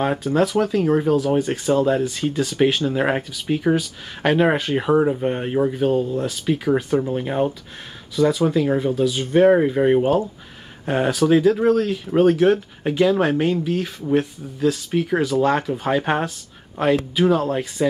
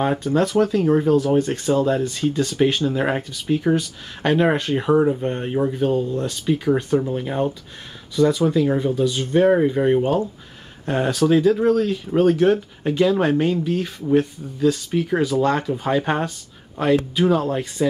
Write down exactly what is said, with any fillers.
And that's one thing Yorkville has always excelled at, is heat dissipation in their active speakers. I've never actually heard of a Yorkville uh, speaker thermaling out. So that's one thing Yorkville does very, very well. Uh, so they did really, really good. Again, my main beef with this speaker is a lack of high pass. I do not like sending